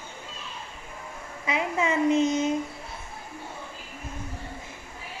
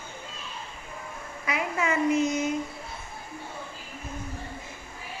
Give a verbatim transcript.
Hi, Dani.